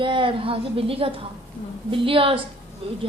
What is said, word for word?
ये रहा जो बिल्ली का था, बिल्ली और